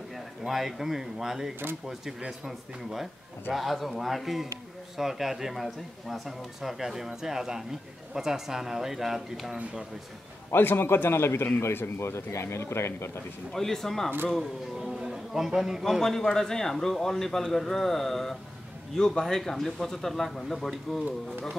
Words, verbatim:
उहाँ एकदमै उहाँले एकदमै पोजिटिभ रेस्पोन्स दिनुभयो र आज उहाँकै सहकार्यमा चाहिँ उहाँसँगको सहकार्यमा चाहिँ आज हामी पचासजनालाई राहत वितरण गर्दैछौँ। अहिलेसम्म कतिजनालाई वितरण गरिसक्नुभयो जतिको हामी अहिले कुराकानी गर्दा थियौँ? अहिलेसम्म हाम्रो कम्पनी कम्पनीबाट चाहिँ हाम्रो अल नेपाल गरेर यो बाहेक हामीले पचहत्तर लाख भन्दा बढीको रकम